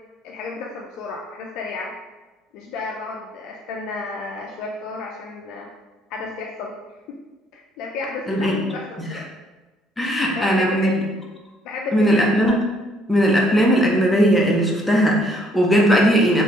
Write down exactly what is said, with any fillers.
الحاجات بتحصل بسرعة، حاجات سريعة، مش بقى بقعد استنى شوية كتار عشان حدث يحصل. لا، في احداث كتير فاهمك. بتحصل بسرعة. بحب انا من ال... بحب من الافلام الافلام من الافلام الاجنبيه اللي شفتها وبجد بقى دي يعني